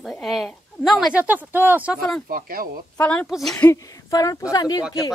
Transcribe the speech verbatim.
É, não, mas eu tô, tô só falando... Qualquer outro. Falando pros, falando pros amigos que...